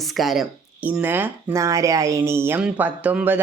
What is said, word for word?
നമസ്കാരം. ഇന്ന് നാരായണീയം പത്തൊമ്പത്